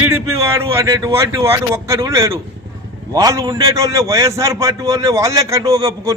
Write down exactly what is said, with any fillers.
TDP వాడు అనేటువంటి వాడు ఒక్కడు లేడు. వాళ్ళు ఉండేటోళ్ళే వైఎస్ఆర్ పార్టీ వాళ్ళే వాళ్ళే కండువ కప్పుకొని